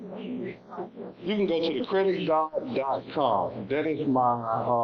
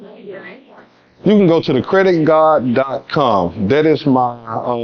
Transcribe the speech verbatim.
You can go to the credit god dot com. That is my uh,